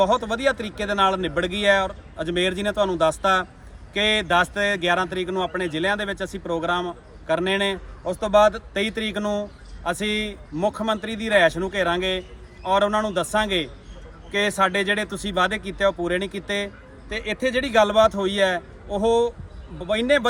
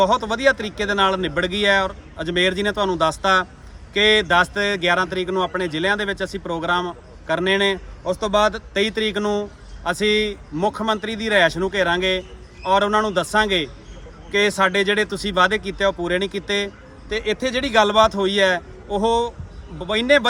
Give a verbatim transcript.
ਬਹੁਤ ਵਧੀਆ ਤਰੀਕੇ ਦੇ ਨਾਲ ਨਿਬੜ ਗਈ ਹੈ। ਔਰ ਅਜਮੇਰ ਜੀ ਨੇ ਤੁਹਾਨੂੰ ਦੱਸਤਾ ਕਿ ਦਸ ਤੇ ਗਿਆਰਾਂ ਤਰੀਕ ਨੂੰ ਆਪਣੇ ਜ਼ਿਲ੍ਹਿਆਂ ਦੇ ਵਿੱਚ ਅਸੀਂ ਪ੍ਰੋਗਰਾਮ ਕਰਨੇ ਨੇ। ਉਸ ਤੋਂ ਬਾਅਦ ਤੇਈ ਤਰੀਕ ਨੂੰ ਅਸੀਂ ਮੁੱਖ ਮੰਤਰੀ ਦੀ ਰਿਹਾਇਸ਼ ਨੂੰ ਘੇਰਾਂਗੇ ਔਰ ਉਹਨਾਂ ਨੂੰ ਦੱਸਾਂਗੇ ਕਿ ਸਾਡੇ ਜਿਹੜੇ ਤੁਸੀਂ ਵਾਅਦੇ ਕੀਤੇ ਉਹ ਪੂਰੇ ਨਹੀਂ ਕੀਤੇ। ਤੇ ਇੱਥੇ ਜਿਹੜੀ ਗੱਲਬਾਤ ਹੋਈ ਹੈ ਉਹ ਇੰਨੇ